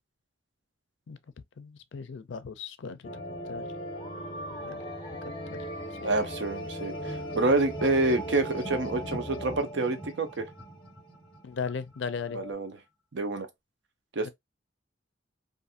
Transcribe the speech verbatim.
Spaces bajos, cuatro. Amsterdam, sí. Bro, eh, ¿qué? ¿Echamos otra parte ahorita o qué? Dale, dale, dale. Vale, vale. De una. Ya.